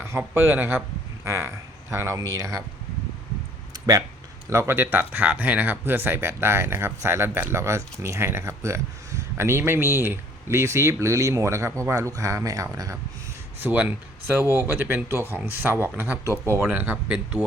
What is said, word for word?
ฮอปเปอร์นะครับอ่าทางเรามีนะครับแบตเราก็จะตัดถาดให้นะครับเพื่อใส่แบตได้นะครับสายรัดแบตเราก็มีให้นะครับเพื่ออันนี้ไม่มีรีซีฟหรือรีโมทนะครับเพราะว่าลูกค้าไม่เอานะครับส่วนเซอร์โวก็จะเป็นตัวของ ซาวอก นะครับตัวโปรเลยนะครับเป็นตัว